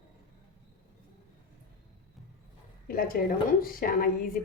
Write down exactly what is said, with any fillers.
ఇలా చేయడము చాలా ఈజీ